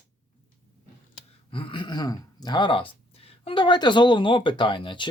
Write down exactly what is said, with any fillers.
Гаразд. Ну, давайте з головного питання. Чи